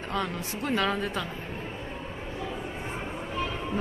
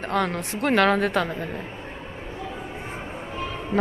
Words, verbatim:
あのすごい並んでたんだけどね。